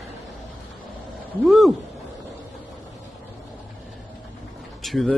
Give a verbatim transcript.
Woo! To the